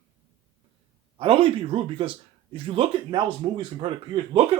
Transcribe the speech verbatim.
I don't mean to be rude because if you look at Mel's movies compared to Pierce, look at